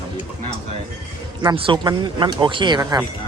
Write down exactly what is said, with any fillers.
มีผักหน้าใส่น้ำซุปมันมันโอเคนะครับ